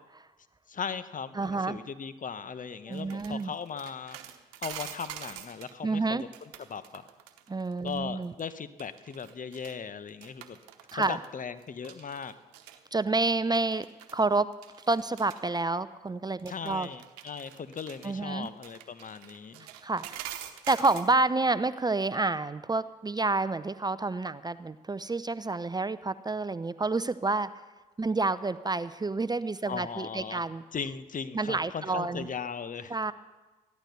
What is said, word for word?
ใช่ครับ อะฮหนังสือะ จะดีกว่า อะไรอย่างเงอี้ืย แล้วเหมือนพอเขาม เอามา เอามาทำหนังอะ แล้วเขาไมอือ่ฮเคึ ารพต้นฉบับอะ อืก็ม ได้ฟีดแบ็กที่แบบแย่ ๆ อะไรอย่างเงี้ย คือแบบเขคา่ดัดะ แปลงไปเยอะมาก จนไม่ ไม่เคารพต้นฉบับไปแล้ว คนก็เลยไมใ่ชชอบ ่ ๆ คนก็เลยไอม่ือฮชอึ บ อะไรประมาณนี้ ค่ะ แต่ของบ้านเนี่ยไม่เคยอ่านพวกนิยายเหมือนที่เขาทำหนังกัน เหมือน Percy Jackson หรือ Harry Potter อะไรงี้ เพราะรู้สึกว่ามันยาวเกินไป คือไม่ได้มีสอ๋อ มาธิในการ จริง ๆ ครมันหัลบ ายตอน ค่อนข้างจะยาวเลย ใช่